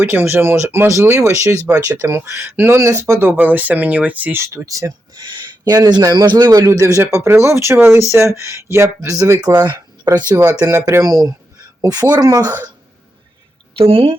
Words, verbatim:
Потім вже, мож, можливо, щось бачитиму. Ну, не сподобалося мені в цій штуці. Я не знаю, можливо, люди вже поприловчувалися. Я звикла працювати напряму у формах. Тому